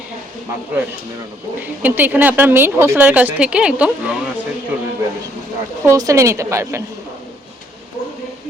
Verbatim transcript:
মাত্র একশো নিরানব্বই। কিন্তু এখানে আপনার মেইন হোলসেলের কাছ থেকে একদম হোলসেলে নিতে পারবেন।